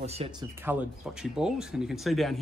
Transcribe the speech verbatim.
sets of coloured bocce balls, and you can see down here